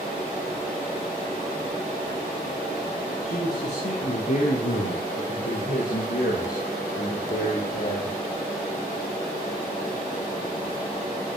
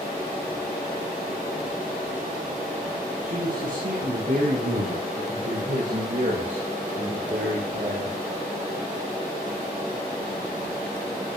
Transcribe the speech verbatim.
Jesus is seeking the very room that can be his and yours in the very glad.